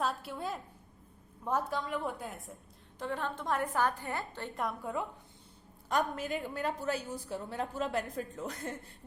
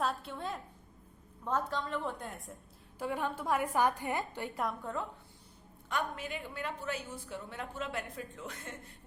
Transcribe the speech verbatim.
साथ क्यों है? बहुत कम लोग होते हैं ऐसे। तो अगर हम तुम्हारे साथ हैं तो एक काम करो, अब मेरे मेरा पूरा यूज़ करो, मेरा पूरा बेनिफिट लो